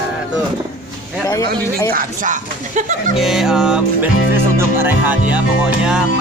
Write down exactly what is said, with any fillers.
Nah, tuh. Ya, emang dinding kaca. Oke, um, bersisnya untuk Rehan ya, pokoknya